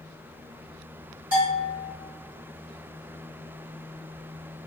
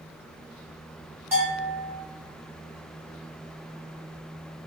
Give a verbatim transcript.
(no speech)